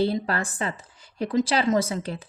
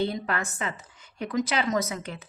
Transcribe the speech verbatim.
तीन पाच सात एकूण चार मूळ संख्या आहेत.